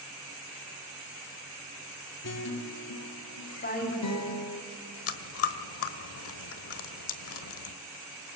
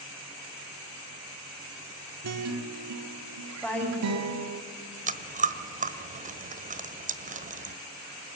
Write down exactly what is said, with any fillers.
Five more.